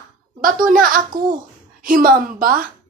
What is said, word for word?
Bato na ako, himamba.